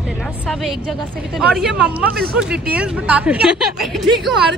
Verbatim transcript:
ना सब एक जगह से भी तो। और ये मम्मा बिल्कुल डिटेल्स बताती है बेटी को हर